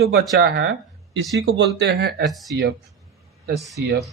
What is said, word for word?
जो बचा है इसी को बोलते हैं H C F H C F